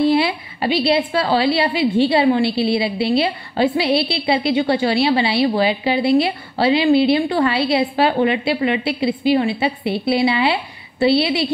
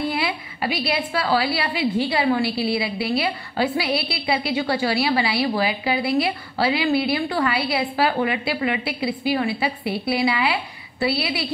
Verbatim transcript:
है। अभी गैस पर ऑयल या फिर घी गर्म होने के लिए रख देंगे और इसमें एक एक करके जो कचौरियाँ बनाई हैं वो ऐड कर देंगे और इन्हें मीडियम टू हाई गैस पर उलटते पुलटते क्रिस्पी होने तक सेक लेना है। तो ये देखिए